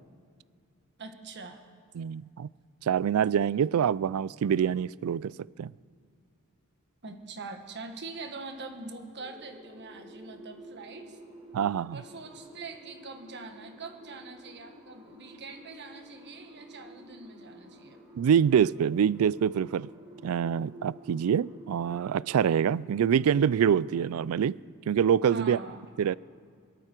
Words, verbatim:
अच्छा। हम्म, आप चार मीनार जाएंगे तो आप वहाँ उसकी बिरयानी एक्सप्लोर कर सकते हैं। अच्छा अच्छा ठीक है, तो मतलब बुक कर देती हूँ मैं आज ही, मतलब फ्लाइट्स। हाँ हाँ और हाँ। सोचते हैं कि कब जाना है, कब जाना चाहिए, आप कब वीकेंड पे जाना चाहिए या चालू दिन में जाना चाहिए? वीकडेज पे वीकडेज पे प्रेफर आप कीजिए, और अच्छा रहेगा क्योंकि वीकेंड पे भीड़ होती है नॉर्मली, क्योंकि लोकल्स भी हाँ। आते रहते हैं।